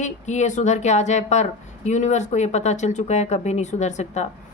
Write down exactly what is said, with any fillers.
कि ये सुधर के आ जाए, पर यूनिवर्स को ये पता चल चुका है कभी नहीं सुधर सकता।